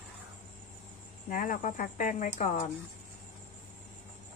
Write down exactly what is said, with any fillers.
นะเราก็พักแป้งไว้ก่อน